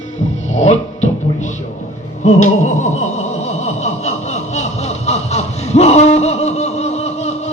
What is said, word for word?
হত্যা পরিষদ